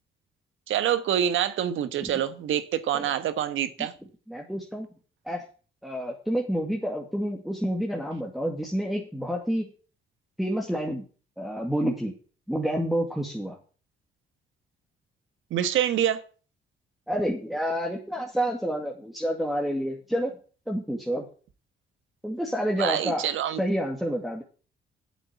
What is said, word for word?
चलो कोई ना, तुम पूछो, चलो देखते कौन आता कौन जीतता। मैं पूछता हूँ। ऐस- अ, तुम एक मूवी का तुम उस मूवी का नाम बताओ जिसमें एक बहुत ही फेमस लाइन बोली थी, वो गैम्बो खुश हुआ। Mister India. अरे यार, इतना आसान सवाल मैं पूछ रहा तुम्हारे लिए। चलो तुम पूछो अब। तुम तो सारे जवाब भाई का चलो हम, सही आंसर बता दे।